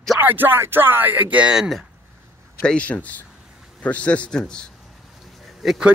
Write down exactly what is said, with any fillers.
Try, try, try again. Patience, persistence. It could